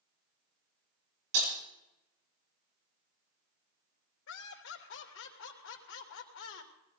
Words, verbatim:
(no speech)